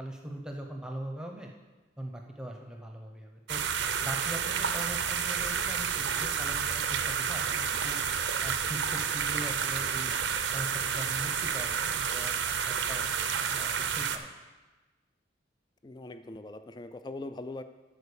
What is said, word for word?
তাহলে শুরুটা যখন ভালোভাবে হবে তখন বাকিটাও আসলে ভালোভাবেই হবে। তো বাকি আপনাদের পরামর্শগুলো রয়েছে আমি সেগুলো পালন করার চেষ্টা করবো। আশা করছি খুব খুব শীঘ্রই আসলে এই সমস্যা থেকে আপনি মুক্তি পাবেন এবং অনেক ধন্যবাদ। আপনার সঙ্গে কথা বলেও ভালো লাগ